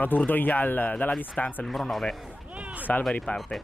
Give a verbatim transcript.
Tour Doyal dalla distanza, il numero nove salva e riparte.